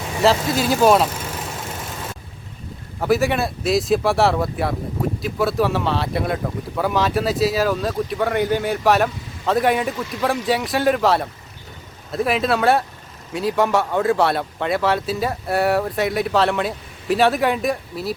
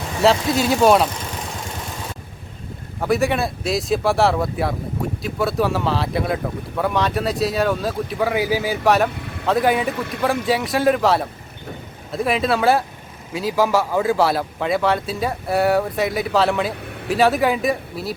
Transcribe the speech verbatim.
Left തിരിഞ്ഞ് പോകണം. അപ്പോൾ ഇതൊക്കെയാണ് ദേശീയപാത അറുപത്തിയാറിൽ കുറ്റിപ്പുറത്ത് വന്ന മാറ്റങ്ങൾ കേട്ടോ. കുറ്റിപ്പുറം മാറ്റം എന്ന് വെച്ച് കഴിഞ്ഞാൽ ഒന്ന് കുറ്റിപ്പുറം റെയിൽവേ മേൽപ്പാലം, അത് കഴിഞ്ഞിട്ട് കുറ്റിപ്പുറം ജംഗ്ഷനിലൊരു പാലം, അത് കഴിഞ്ഞിട്ട് നമ്മുടെ മിനി പമ്പ അവിടെ ഒരു പാലം, പഴയ പാലത്തിൻ്റെ ഒരു സൈഡിലായിട്ട് പാലം പണി, പിന്നെ അത് കഴിഞ്ഞിട്ട് മിനി